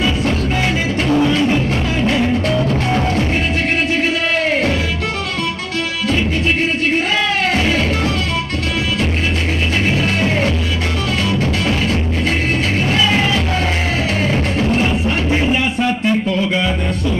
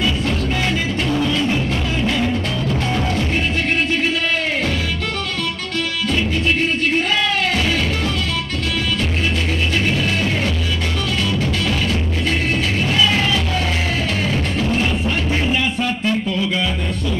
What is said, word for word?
Pogada